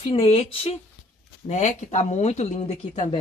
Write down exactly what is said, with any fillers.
alfinete, né? Que tá muito lindo aqui também.